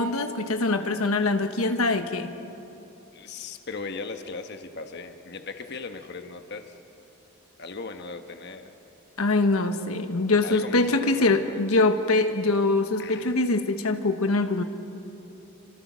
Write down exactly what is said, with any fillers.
Cuando escuchas a una persona hablando, quién sabe qué. Pues, pero veía las clases y pasé. Mientras que fui a las mejores notas, algo bueno de obtener. Ay, no sé. Yo Algo muy sospecho que bueno. hicieron, yo, pe- yo sospecho que hiciste champú con algún